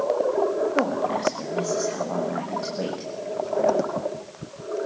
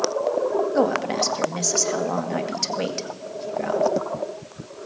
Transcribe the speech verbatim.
Go up and ask your missus how long I be to wait, he growled.